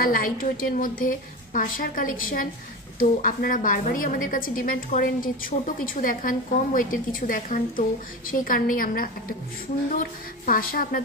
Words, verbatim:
Light ওয়েটের মধ্যে পাশার কালেকশন। তো আপনারা বারবারই আমাদের কাছে ডিমান্ড করেন যে ছোট কিছু দেখান, কম ওয়েটের কিছু দেখান, তো সেই কারণেই আমরা একটা সুন্দর পাশা আপনাদের